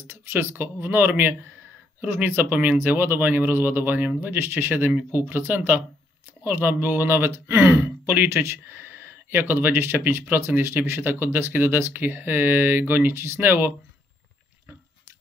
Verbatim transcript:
wszystko w normie. Różnica pomiędzy ładowaniem a rozładowaniem dwadzieścia siedem i pół procent. Można było nawet policzyć jako dwadzieścia pięć procent, jeśli by się tak od deski do deski go nie cisnęło.